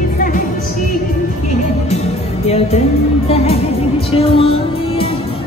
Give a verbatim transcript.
在今天，要等待着我。